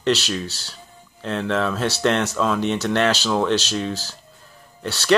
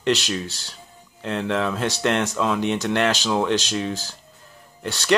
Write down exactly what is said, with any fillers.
issues and um, his stance on the international issues is scary.